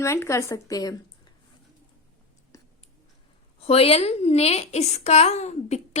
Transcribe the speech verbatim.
Invent कर सकते हैं। होयल ने इसका